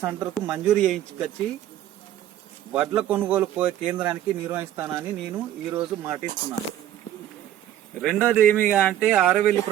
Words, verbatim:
Centre కు మంజూరు చేయించుకొచ్చి వడ్ల కొనుగోలు కేంద్రానికి నిర్వహిస్తానని నేను ఈ రోజు మాటిస్తున్నాను. రెండోది ఏమిగా అంటే ఆరవెల్లి